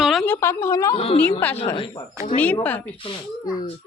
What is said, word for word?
নৰসিংহ পাত নহয় ন, নিম পাত হয়, নিম পাত।